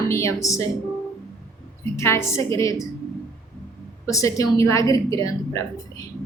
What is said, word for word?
a mim e a você. Vem cá, é segredo. Você tem um milagre grande para viver.